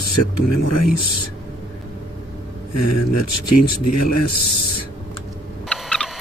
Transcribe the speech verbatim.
set to memorize, and let's change the L S.